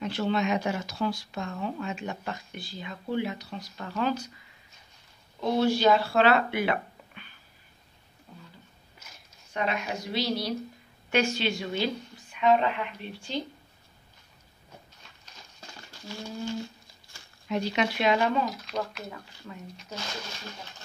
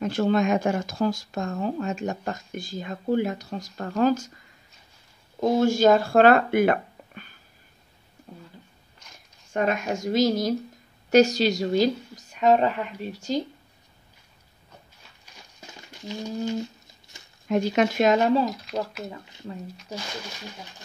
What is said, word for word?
هانتوما هذا راه ترونسبارون، هاد لابارت الجهه كلها ترونسبارونت والجهه الاخرى لا. صراحه زوينين، تيسيو زوين بالصحه والراحه حبيبتي. هذه كانت فيها لا مونط واقيلا، المهم كنت